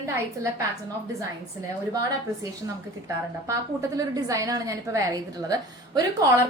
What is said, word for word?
ആയിട്ടുള്ള pattern of ഡിസൈൻസിന് ഒരുപാട് appreciation നമുക്ക് കിട്ടാറുണ്ട്. അപ്പൊ ആ കൂട്ടത്തിൽ ഒരു ഡിസൈനാണ് ഞാനിപ്പോൾ വെയർ ചെയ്തിട്ടുള്ളത്. ഒരു കോളർ